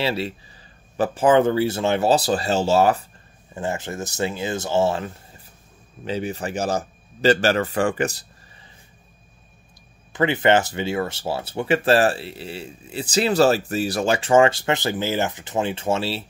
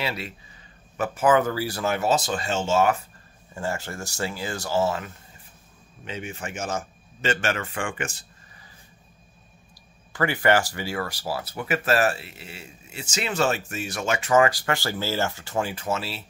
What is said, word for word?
handy. But part of the reason I've also held off, and actually this thing is on, maybe if I got a bit better focus, pretty fast video response. Look at that. It, it seems like these electronics, especially made after twenty twenty,